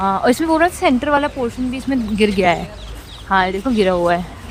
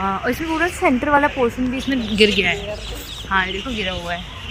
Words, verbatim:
हाँ, और इसमें पूरा सेंटर वाला पोर्शन भी इसमें गिर गया है। हाँ देखो गिरा हुआ है।